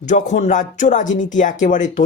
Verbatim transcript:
যখন রাজ্য রাজনীতি একেবারে